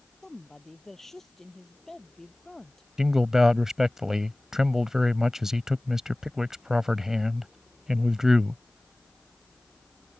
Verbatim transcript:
Somebody will just in his bed be burnt. Jingle bowed respectfully, trembled very much as he took Mister Pickwick's proffered hand, and withdrew.